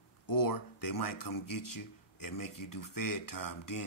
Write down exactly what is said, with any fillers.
Or they might come get you and make you do fed time. Then